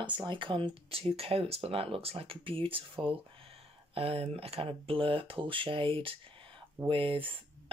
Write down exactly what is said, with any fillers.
That's like on two coats, but that looks like a beautiful, um, a kind of blurple shade with